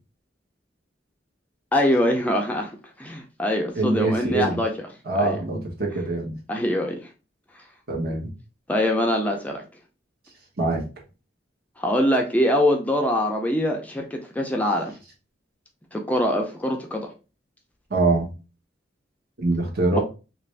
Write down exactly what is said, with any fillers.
ايوه ايوه. ايوه، الصوديوم ان ايه الناسيون. حداشر. اه، ايوه. لو تفتكر يعني. ايوه ايوه. تمام. طيب انا اللي اسالك. معاك. هقول لك ايه اول دولة عربية شاركت في كأس العالم في الكرة في كرة القدم. اه، الاختيارات.